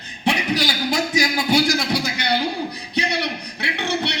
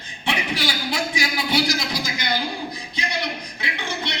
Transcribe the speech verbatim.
పడిపిల్లలకు మధ్యాహ్న భోజన పథకాలు కేవలం రెండు రూపాయల